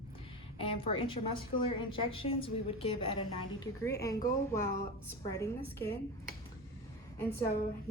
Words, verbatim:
And for intramuscular injections, we would give at a ninety degree angle while spreading the skin. And so